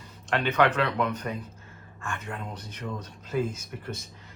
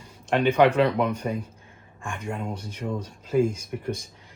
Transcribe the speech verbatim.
And if I've learnt one thing, have your animals insured, please, because